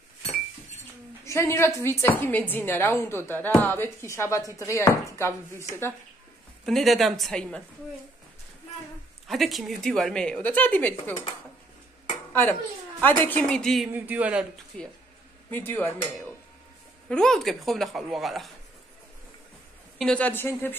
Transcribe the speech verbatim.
შენი რა ვიწექი მეძინა რა უნდოდა რა მეთქი შაბათი დღეა ერთი გავივლისე და ბნედა დამცა იმან ადექი მივდივარ მეო და წადი მე თქვე უთხარ არა ადექი მიდი მივდივარ არ თქვია მივდივარ მეო რო ავდგები ხო ვნახავ რო აღარა ინო წადი შენ თებში